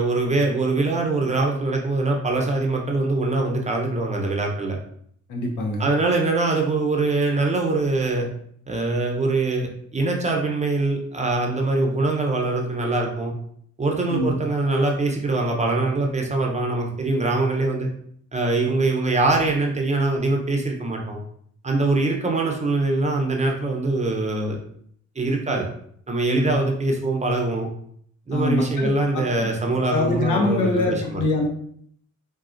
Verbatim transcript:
ஒரு வே ஒரு விழான்னு ஒரு கிராமத்துல நடக்கும்போதுன்னா, பல சாதி மக்கள் வந்து ஒண்ணா வந்து கலந்துக்கிடுவாங்க அந்த விழாக்கள்ல. கண்டிப்பாங்க. அதனால என்னன்னா, அதுக்கு ஒரு நல்ல ஒரு அ ஒரு இனச்சார்பின்மையில் அ அந்த மாரி குணங்கள் வளர்றதுக்கு நல்லாருக்கும். ஒருத்தங்களுக்கு ம். ஒருத்தங்க நல்லா பேசிக்கிடுவாங்க. பல நாட்களா பேசாம இருப்பாங்க. நமக்கு தெரியும் கிராமங்கள்லயே வந்து அ இவங்க இவங்க யாரு என்னன்னு தெரியும். ஆனா அதிகமா பேசியிருக்க மாட்டோம். அந்த ஒரு இறுக்கமான சூழ்நிலைலாம் அந்த நேரத்தில வந்து இருக்காது. நம்ம எளிதா வந்து பேசுவோம், பழகுவோம். இந்த ஆ மாரி மக்கள் விஷயங்கள்லாம் இந்த மக்கள் சமூக அதாவது ஆர்வலர்களோட ஒரு கிராமங்கள்ல நல்ல விஷயமா இருக்கக்கூடிய இருக்கும்.